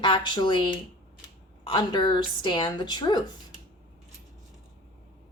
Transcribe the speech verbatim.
actually understand the truth.